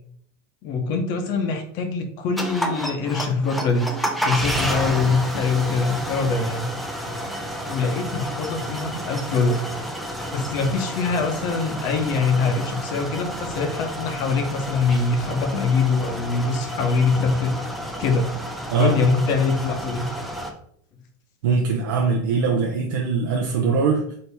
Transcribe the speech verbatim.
وكنت مثلًا محتاج لكل قرش الفترة دي، واستثمار ومش عارف إيه، وقاعد أدوّر، ولقيت محفظة فيها ألف دولار بس ما فيش فيها مثلًا أي يعني تعريف شخصية وكده، بس لقيت حد حواليك مثلًا بيخبط على جيبه أو بيبُص حواليه بيتفتت كده، قُل لي اه ممكن تعمل إيه في اللحظة دي؟ ممكن اعمل ايه لو لقيت الألف دولار؟